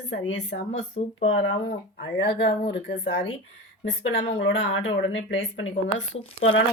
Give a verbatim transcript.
சரியே செம்ம சூப்பராகவும் அழகாகவும் இருக்குது சாரி. மிஸ் பண்ணாமல் உங்களோட ஆர்டர் உடனே ப்ளேஸ் பண்ணிக்கோங்க. சூப்பரான